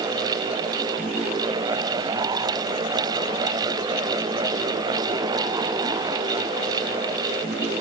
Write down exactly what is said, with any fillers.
(no speech)